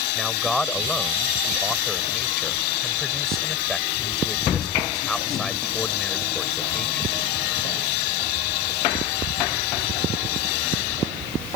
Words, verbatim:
Now God alone, the author of nature, can produce an effect into existence outside the ordinary course of nature.